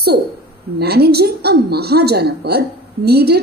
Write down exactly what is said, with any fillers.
So, managing a Mahajanapad needed